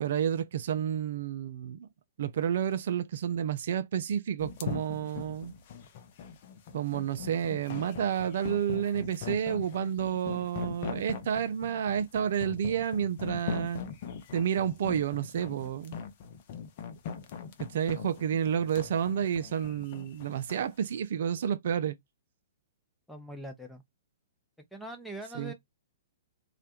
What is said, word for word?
Pero hay otros que son... Los peores logros son los que son demasiado específicos, como... Como, no sé, mata a tal N P C ocupando esta arma a esta hora del día mientras te mira un pollo, no sé, po. Hay juegos que tienen logros de esa onda y son demasiado específicos, esos son los peores. Son muy lateros. Es que no dan ni ganas sí. de...